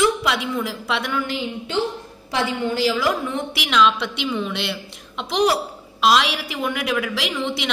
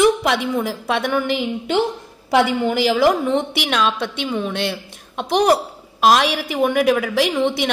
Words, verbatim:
பதிமூணு பதினொன்று இன்ட்டு பதிமூணு எவ்வளோ நூற்றி நாற்பத்தி மூணு. அப்போது ஆயிரத்தி ஒன்று டிவைடட் பை நூற்றி